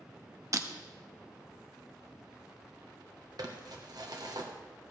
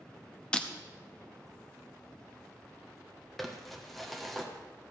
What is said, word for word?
(no speech)